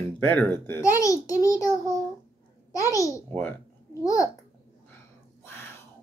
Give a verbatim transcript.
Better at this. Daddy, give me the whole... Daddy. What? Look.